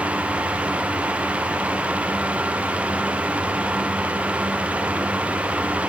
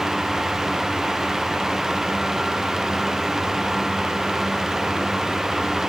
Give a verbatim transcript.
(no speech)